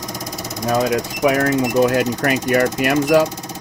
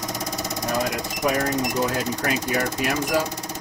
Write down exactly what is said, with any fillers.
Now that it's firing, we'll go ahead and crank the R P Ms up.